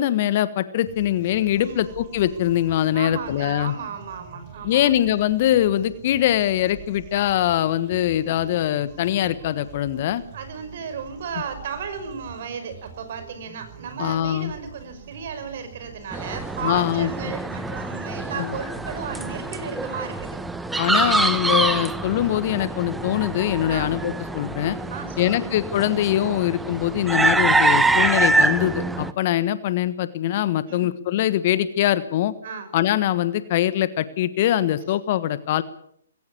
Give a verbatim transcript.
மேல பட்டுருச்சுன்னீங்களே, நீங்க இடுப்புல தூக்கி வச்சிருந்தீங்களா அந்த நேரத்துல? ஆமாங்க. ஆமா, ஆமா, ஆமா, ஆமா. ஏன் நீங்க வந்து வந்து கீழ இறக்கி விட்டா வந்து ஏதாவது தனியா இருக்காதா குழந்த? அது வந்து ரொம்ப தவழும் வயது. அப்ப பார்த்தீங்கன்னா, நம்ம ஆ. வீடு வந்து கொஞ்சம் சிறிய அளவுல இருக்கிறதுனால, ஆ, ஆ. பாத்திரங்கள் மற்ற எல்லா பொருட்களும் அது நெருக்க நெருக்கமா இருக்குது. ஆனா, நீங்க சொல்லும்போது எனக்கு ஒண்ணு தோணுது. என்னுடைய அனுபவத்த சொல்றேன். ஆ சொல்லுங்க. எனக்கு குழந்தையும் இருக்கும்போது இந்த மாரி ஒரு சூழ்நிலை வந்தது. அப்ப நான் என்ன பண்ணேன்னு பார்த்தீங்கன்னா, மத்தவங்களுக்கு சொல்ல இது வேடிக்கையா இருக்கும். ஆ. ஆனா, நான் வந்து கயிறுல கட்டிட்டு அந்த சோஃபாவோட கால்